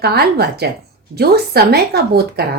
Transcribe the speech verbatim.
काल वाचक जो समय का बोध करा